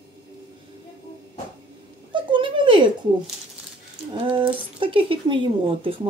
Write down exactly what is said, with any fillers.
Таку невелику. З таких, як ми їмо, тих